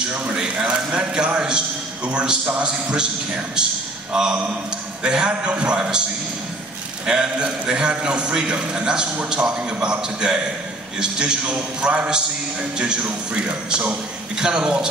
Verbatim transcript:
Germany, and I met guys who were in Stasi prison camps. Um, they had no privacy, and they had no freedom, and that's what we're talking about today, is digital privacy and digital freedom. So it kind of all